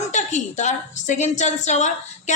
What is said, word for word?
কি তার second chance চাওয়ার?